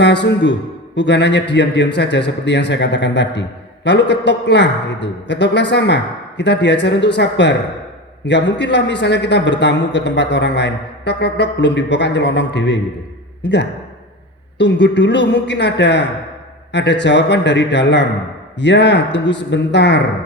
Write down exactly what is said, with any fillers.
berusaha sungguh, bukan hanya diam-diam saja seperti yang saya katakan tadi. Lalu ketoklah itu, ketoklah sama, kita diajar untuk sabar. Nggak mungkinlah misalnya kita bertamu ke tempat orang lain, tok tok tok belum dibuka nyelonong dewe gitu. Enggak. Tunggu dulu, mungkin ada ada jawaban dari dalam. Ya, tunggu sebentar.